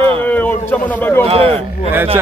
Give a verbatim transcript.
On